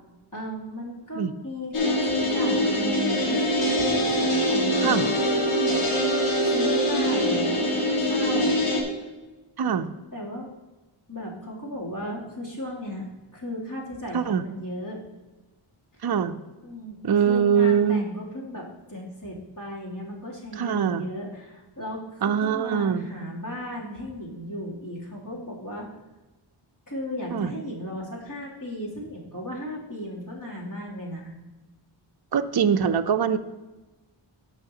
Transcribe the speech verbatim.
เอ่อ มันก็อืม มีค่าใช้จ่ายในชีวิตประจำวัคน ่ะ ซื้อบ้าน เช่า ค่ะ แต่ว่าแบบเขาก็บอกว่า คือช่วงเนี้ย คือค่าใช้จ่ายค่คนมันะ เยอะ ค่ะ อืม อืคืองานแต่งม ก็เพิ่งแบบจะเสร็จไป อย่างเงี้ย มันก็ใช้คเ่งินเยอะ ะ แล้วคอือต้องมาา หาบ้านให้หญิงอยู่อีก เขาก็บอกว่า คืออยาคก่จะให้ะ หญิงรอสัก ห้า ปี ซึ่งหญิงก็ว่า ห้า ปีมันก็นานมากเลยนะ ก็จริงค่ะ แล้วก็วัน